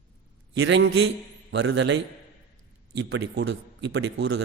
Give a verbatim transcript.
இறங்கி வருதலை இப்படி கூடு இப்படி கூறுகிறார்.